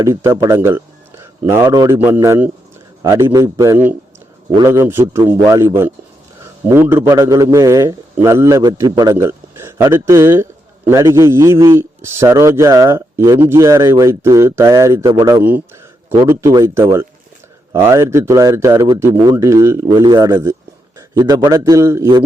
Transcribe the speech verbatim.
நடித்த படங்கள்: நாடோடி மன்னன், அடிமை பெண், உலகம் சுற்றும் வாலிபன். மூன்று படங்களுமே நல்ல வெற்றி படங்கள். அடுத்து நடிகை ஈவி சரோஜா எம்ஜிஆரை வைத்து தயாரித்த படம் கொடுத்து வைத்தவள். ஆயிரத்தி தொள்ளாயிரத்தி அறுபத்தி மூன்றில் வெளியானது. இந்த படத்தில் எம்